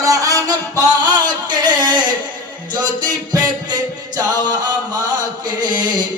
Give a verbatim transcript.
কোরআন পাকে যদি পেতে চাও আমাকে